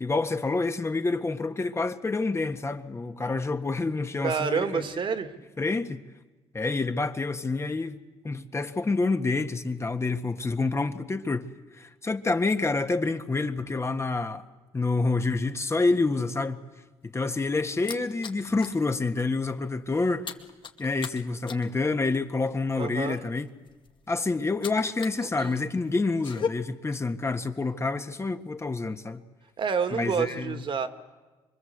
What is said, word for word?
igual você falou, esse meu amigo ele comprou porque ele quase perdeu um dente, sabe? O cara jogou ele no chão assim, ele Caramba, foi sério? de frente, é, e ele bateu assim, e aí até ficou com dor no dente, assim, e tal, dele falou, preciso comprar um protetor. Só que também, cara, eu até brinco com ele, porque lá na, no jiu-jitsu só ele usa, sabe? Então, assim, ele é cheio de, de frufru, assim, então ele usa protetor, é esse aí que você tá comentando, aí ele coloca um na orelha Aham. também. Assim, eu, eu acho que é necessário, mas é que ninguém usa. Daí eu fico pensando, cara, se eu colocar vai ser só eu que vou estar usando, sabe? É, eu não Mas gosto de é. usar.